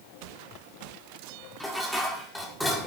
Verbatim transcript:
(no speech)